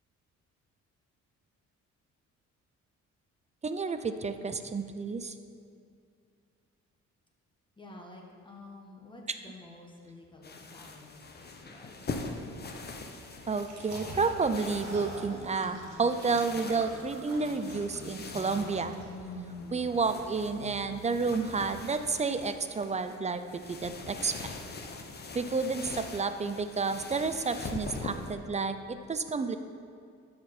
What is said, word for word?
Can you repeat your question, please? Yeah, like um, what's the most ridiculous challenge you ever faced? Okay, probably booking a hotel without reading the reviews in Colombia. We walked in and the room had, let's say, extra wildlife we didn't expect. We couldn't stop laughing because the receptionist acted like it was completely